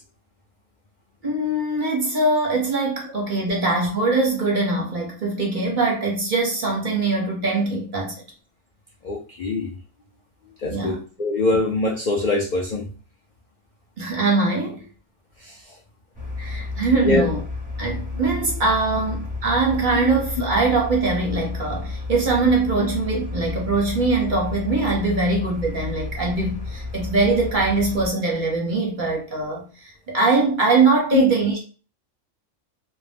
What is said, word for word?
Mm, it's uh, it's like okay, the dashboard is good enough, like fifty k, but it's just something near to ten k. That's it. Okay, that's Yeah. good. So you are a much socialized person. Am I? I don't Yeah. know. I means um I'm kind of I talk with every like uh, if someone approach me like approach me and talk with me, I'll be very good with them. Like I'll be like very the kindest person they will ever meet. But uh, I'll I'll not take the initiative.